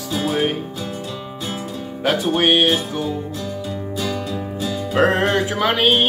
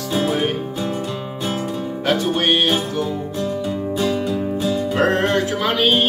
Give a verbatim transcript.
That's the way, that's the way it goes. Burn your money